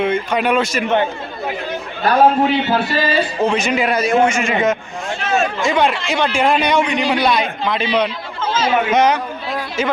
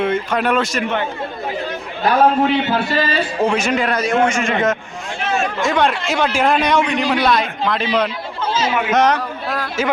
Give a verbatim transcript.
फाइनालाव जेनबाय दालांगुरि भार्सेस अबेजों देरहायो अबेजों जोङो एबार एबार देरहानाया अबेनिमोनलाय मादैमोन हा